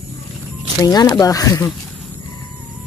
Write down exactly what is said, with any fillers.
Pahinga na ba?